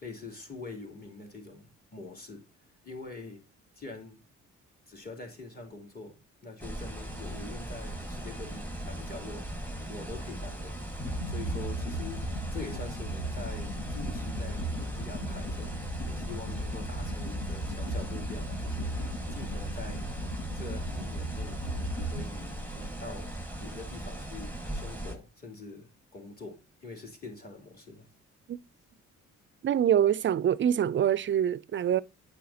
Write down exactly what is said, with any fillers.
类似数位游民的这种模式，因为既然只需要在线上工作，那就证明我无论在世界各地哪个角落，我都可以打工。所以说，其实这也算是我在近期在努力安排中，我希望能够达成一个小小目标，就是尽可能在这个行业中可以到别的地方去生活，甚至工作，因为是线上的模式嘛。那你有想过、预想过是哪个